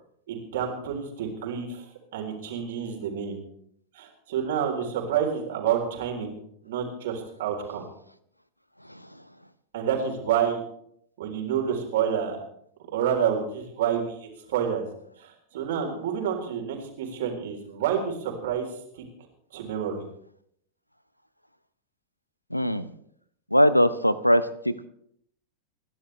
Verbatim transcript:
It dampens the grief and it changes the meaning. So now the surprise is about timing, not just outcome. And that is why when you know the spoiler, or rather, this is why we hate spoilers. So now, moving on to the next question is, why do surprise stick to memory? Hmm. Why does surprise stick